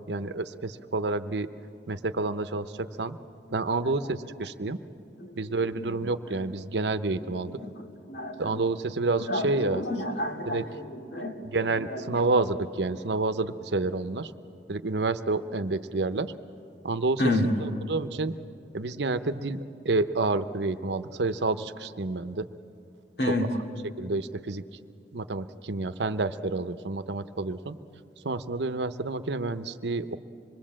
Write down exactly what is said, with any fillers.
Yani ö spesifik olarak bir meslek alanında çalışacaksan ben Anadolu Lisesi çıkışlıyım. Bizde öyle bir durum yoktu yani biz genel bir eğitim aldık. İşte Anadolu Lisesi birazcık şey ya, direkt genel sınava hazırlık yani sınava hazırlık liseleri onlar. Direkt üniversite endeksli yerler. Anadolu Lisesi'nde Hımm. okuduğum için e, biz genellikle dil e, ağırlıklı bir eğitim aldık. Sayısalcı çıkışlıyım ben de. Çok ağır bir Hımm. şekilde işte fizik, matematik, kimya, fen dersleri alıyorsun, matematik alıyorsun. Sonrasında da üniversitede makine mühendisliği